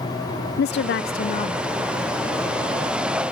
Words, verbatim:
Mister Baxter nodded.